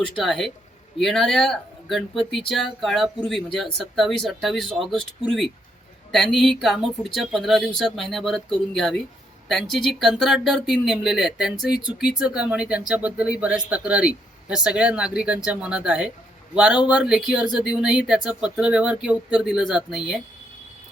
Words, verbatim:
गोष्ट आहे. येणाऱ्या गणपतीच्या काळापूर्वी म्हणजे सत्तावीस अठ्ठावीस ऑगस्ट पूर्वी त्यांनी ही कामं पुढच्या पंधरा दिवसात महिन्याभरात करून घ्यावी. त्यांची जी कंत्राटदार तीन नेमलेले आहेत त्यांचंही चुकीचं काम आणि त्यांच्याबद्दलही बऱ्याच तक्रारी ह्या सगळ्या नागरिकांच्या मनात आहे. वारंवार लेखी अर्ज देऊनही त्याचं पत्रव्यवहार किंवा उत्तर दिलं जात नाहीये.